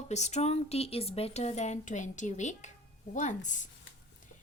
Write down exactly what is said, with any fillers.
Strong tea is better than twenty weak ones.